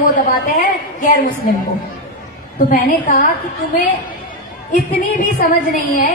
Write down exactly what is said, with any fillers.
वो दबाते हैं गैर मुस्लिम को। तो मैंने कहा कि तुम्हें इतनी भी समझ नहीं है